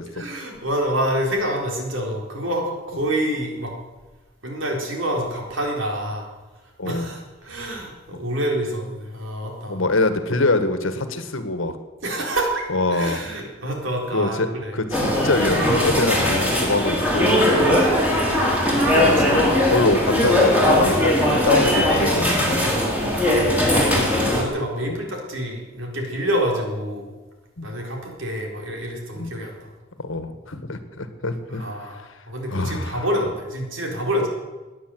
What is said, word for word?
맞아, 와 생각난다 진짜. 그거 거의 막 맨날 지고 나서 갑판이다. 어. 오래를 했었는데. 아 맞다. 어, 막 애들한테 빌려야 되고 진짜 사치 쓰고 막. 와. 맞다 맞다. 그거 제, 그래. 그 진짜 그때 막 메이플 딱지 몇 개 빌려가지고 나중에 갚을게 막 이랬었던 기억이 난다. 어. 아 근데 그거 지금 다 버렸네. 지금 집에 다 버렸잖아.